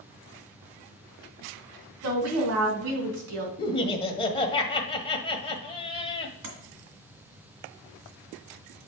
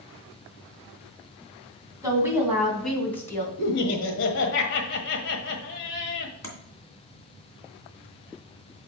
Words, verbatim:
Don't be loud, we would steal.